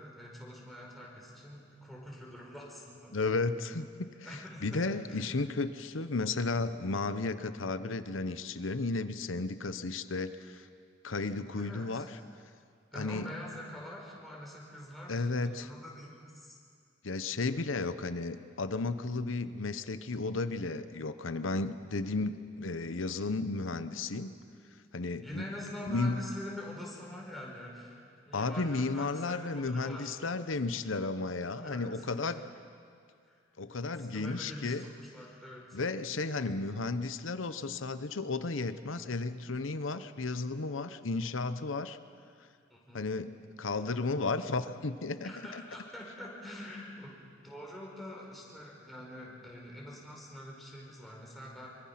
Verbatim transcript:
Ve çalışma hayatı herkes için korkunç bir durumdu aslında. Evet. Bir de işin kötüsü mesela mavi yaka tabir edilen işçilerin yine bir sendikası işte kaydı kuydu Evet. var. Ama Hani beyaz yakalar maalesef bizler o evet durumda değiliz. ya şey bile yok hani adam akıllı bir mesleki oda bile yok. Hani ben dediğim e, yazılım mühendisiyim. Hani Yine en azından mi- mühendislerin bir odası var yani. abi Mimarların, mimarlar mühendislerin ve bir odaları var. mühendisler demişler ama ya hani o Evet. kadar o kadar Sınırları geniş geniş ki. tutmuşlar. Evet. Ve şey hani mühendisler olsa sadece o da yetmez. Elektroniği var, yazılımı var, inşaatı var. Hı hı. Hani kaldırımı var falan diye. O doğru da işte yani e, en azından sınırlı bir şeyimiz var. Mesela ben